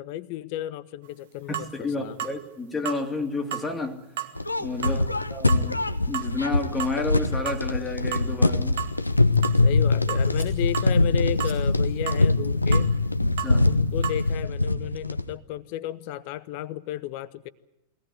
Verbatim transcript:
भाई future and option के चक्कर में मत फंसना भाई। फ्यूचर एंड ऑप्शन जो फंसा ना मतलब जितना आप कमाए रहोगे सारा चला जाएगा एक दो बार में। सही बात है यार, मैंने देखा है, मेरे एक भैया है दूर के, उनको देखा है मैंने, उन्होंने मतलब कम से कम सात आठ लाख रुपए डुबा चुके